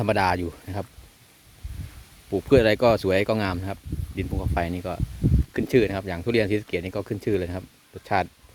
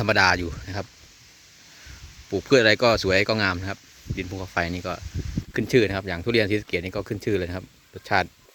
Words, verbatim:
ธรรมดาอยู่นะครับปลูกพืชอะไรก็สวยก็งามนะครับดินภูเขาไฟนี่ก็ขึ้นชื่อนะครับอย่างทุเรียนศรีสะเกษนี่ก็ขึ้นชื่อเลยนะครับรสชาติ